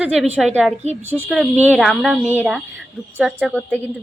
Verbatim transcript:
যে বিষয়টা আর কি, বিশেষ করে মেয়েরা, আমরা মেয়েরা রূপচর্চা করতে কিন্তু